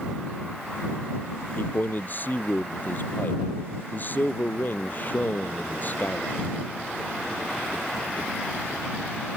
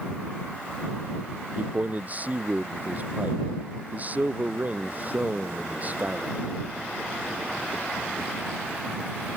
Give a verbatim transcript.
He pointed seaward with his pipe. His silver ring shone in the sky.